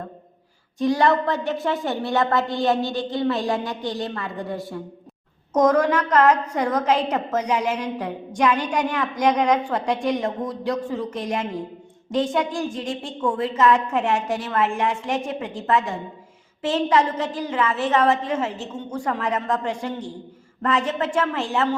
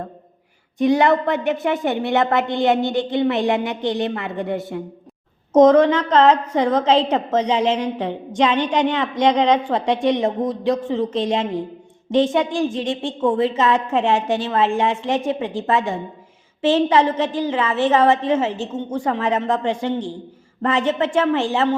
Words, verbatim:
जिल्हा उपाध्यक्षा शर्मिला पाटील यांनी देखील महिलांना केले मार्गदर्शन। कोरोना काळात सर्व काही ठप्प झाल्यानंतर ज्याने त्याने आपल्या घरात स्वतःचे लघु उद्योग सुरू केल्याने देशातील जी डी पी कोविड काळात खऱ्या अर्थाने वाढला असल्याचे प्रतिपादन पेण तालुक्यातील रावे गावातील हळदी कुंकू समारंभाप्रसंगी भाजपच्या महिला